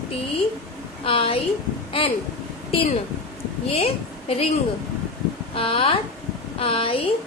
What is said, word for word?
T I N, tin. ये ring, are I